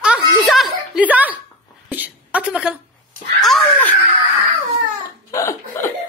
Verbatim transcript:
Ah Liza. Liza. Üç. Atın bakalım. Allah.